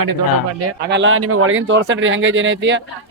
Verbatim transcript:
ತೋಟ ಮಾಡ್ಲಿ ಆಗಲ್ಲ. ನಿಮಗೆ ಒಳಗಿನ ತೋರ್ಸನ್ರಿ ಹೆಂಗೈತಿ ಏನೈತಿ.